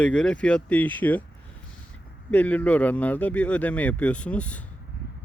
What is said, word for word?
göre fiyat değişiyor. Belirli oranlarda bir ödeme yapıyorsunuz.